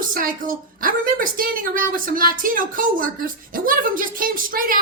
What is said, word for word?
cycle, I remember standing around with some Latino coworkers, and one of them just came straight out